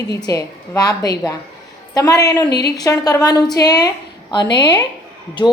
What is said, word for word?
છે વાહ ભાઈ વાહ. તમારે એનું નિરીક્ષણ કરવાનું છે અને જો